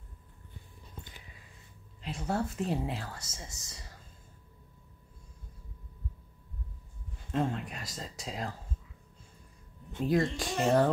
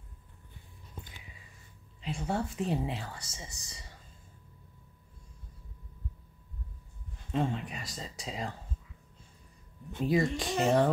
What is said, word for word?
I love the analysis. Oh my gosh, that tail. You're killing.